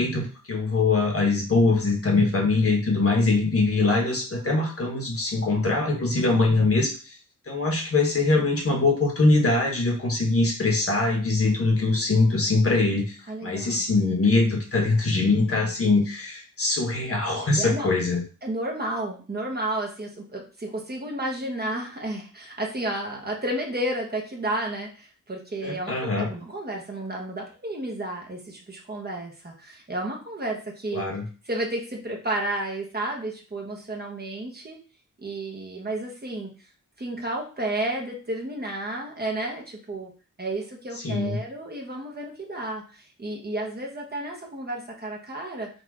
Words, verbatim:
porque eu vou a a Lisboa visitar minha família e tudo mais, ele vive lá e nós até marcamos de se encontrar, inclusive amanhã mesmo. Então acho que vai ser realmente uma boa oportunidade de eu conseguir expressar e dizer tudo o que eu sinto, assim, pra ele. Ah, Mas legal. esse medo que tá dentro de mim tá, assim, surreal É, essa não, coisa. é normal, normal, assim, eu su eu se consigo imaginar, eh, assim, a a tremedeira até que dá, né, porque é uma con é Aham, uma conversa, não dá não dá pra minimizar esse tipo de conversa. É uma conversa que claro. você vai ter que se preparar aí, sabe, tipo, emocionalmente, e mas assim, fincar o pé, determinar, é, né, tipo, é isso que eu Sim. quero e vamos ver no que dá. E e às vezes até nessa conversa cara a cara,